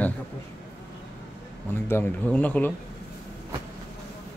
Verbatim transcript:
অনেক দামি অন্য খোলো